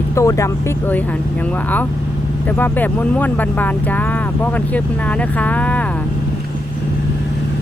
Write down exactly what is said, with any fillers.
โตดำปิกเอ้ยหันอย่างว่าเอาแต่ว่าแบบม้วนๆบานๆจ้าพอกันคลิปหน้านะคะ